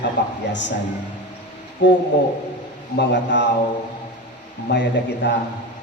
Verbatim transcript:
kabakyasan. Pumo mga tao, mayada kita